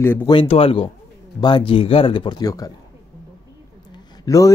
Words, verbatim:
Les cuento algo, va a llegar al Deportivo Cali. Lo de